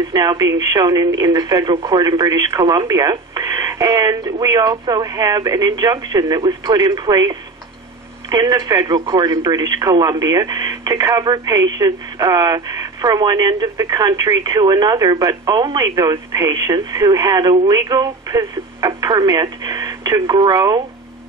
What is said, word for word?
is now being shown in, in the federal court in British Columbia. And we also have an injunction that was put in place in the federal court in British Columbia to cover patients uh, from one end of the country to another, but only those patients who had a legal pos- a permit to grow